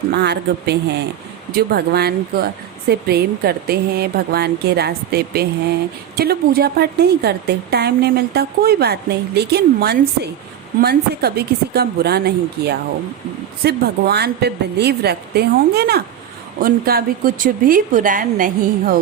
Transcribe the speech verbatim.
मार्ग पे हैं, जो भगवान को से प्रेम करते हैं, भगवान के रास्ते पे हैं। चलो पूजा पाठ नहीं करते, टाइम नहीं मिलता, कोई बात नहीं, लेकिन मन से मन से कभी किसी का बुरा नहीं किया हो, सिर्फ भगवान पे बिलीव रखते होंगे ना, उनका भी कुछ भी बुरा नहीं होगा।